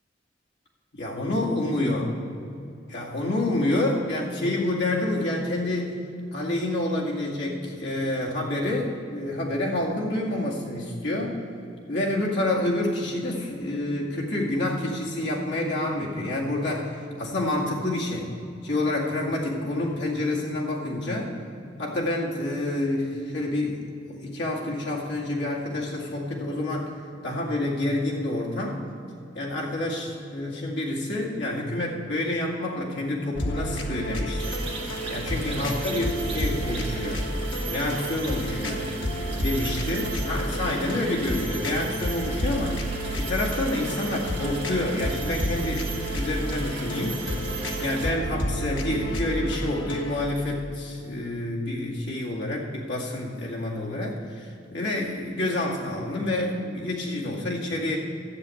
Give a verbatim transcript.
Ya onu umuyor. Ya onu umuyor. Yani şeyi bu derdi bu. Yani kendi aleyhine olabilecek e, haberi e, habere halkın duymamasını istiyor. Ve öbür taraf öbür kişi de e, kötü günah keçisi yapmaya devam ediyor. Yani burada aslında mantıklı bir şey. Şey olarak pragmatik onun penceresinden bakınca hatta ben e, şöyle bir iki hafta üç hafta önce bir arkadaşla sohbet o zaman daha böyle gergindi ortam. Yani arkadaş şimdi birisi yani hükümet böyle yapmakla kendi topuğuna sıkıyor demiş. Yani çünkü halka bir şey oluşuyor. Reaksiyon oluşuyor demişti. Ha, sahiden öyle görünüyor. Reaksiyon oluşuyor ama bir taraftan da insanlar korkuyor. Yani ben kendi üzerimden düşüneyim. Yani ben hapse değil ki öyle bir şey oldu. Bir muhalefet bir şeyi olarak, bir basın elemanı olarak ve gözaltına alındım ve geçici de olsa içeri